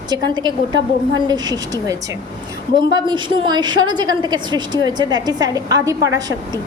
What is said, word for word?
যেখান থেকে গোটা ব্রহ্মাণ্ডের সৃষ্টি হয়েছে। ব্রহ্মা বিষ্ণু মহেশ্বরও যেখান থেকে সৃষ্টি হয়েছে, দ্যাট ইজ আদি পরাশক্তি।